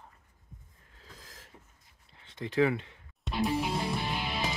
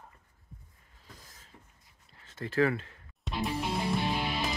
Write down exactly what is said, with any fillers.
Stay tuned.